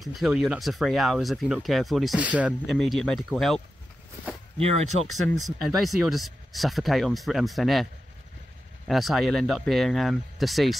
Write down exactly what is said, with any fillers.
can kill you in up to three hours if you're not careful. You seek um, immediate medical help. Neurotoxins, and basically you'll just suffocate on, on thin air. And that's how you'll end up being um, deceased.